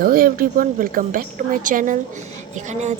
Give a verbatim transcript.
Hello everyone, welcome back to my channel. এখানে